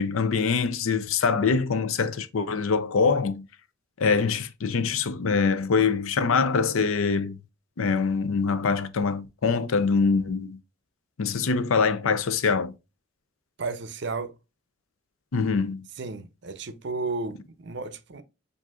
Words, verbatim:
ambientes e saber como certas coisas ocorrem, é, a gente, a gente su- é, foi chamado para ser é, um, um rapaz que toma conta de um. Não sei se você já ouviu falar em paz social. Paz social, Uhum. sim. É tipo, mo- tipo